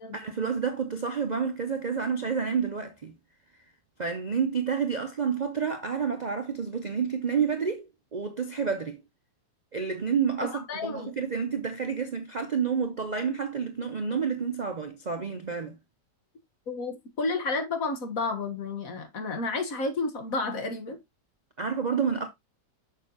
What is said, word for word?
انا في الوقت ده كنت صاحي وبعمل كذا كذا، انا مش عايزه انام دلوقتي. فان انتي تاخدي اصلا فتره على ما تعرفي تظبطي ان انتي تنامي بدري وتصحي بدري، الاتنين اصلا برضه تصدقي فكره ان انتي تدخلي جسمك في حاله النوم وتطلعيه من حاله الاتنو- النوم، الاتنين صعبين صعبين فعلا. وفي كل الحالات ببقى مصدعة برضه، يعني انا انا انا عايشة حياتي مصدعة تقريبا. عارفه برضه من